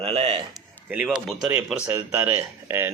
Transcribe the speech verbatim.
அதனால் தெளிவாக புத்தர் எப்போ செலுத்தார்